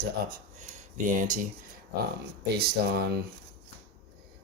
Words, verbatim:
to up the ante um, based on